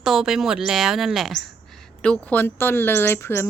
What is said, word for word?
โตไปหมดแล้วนั่นแหละดูโคนต้นเลยเผื่อ